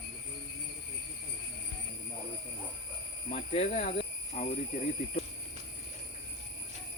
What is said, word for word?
മറ്റേത് അത് ആ ഒരു ചെറിയ തിട്ട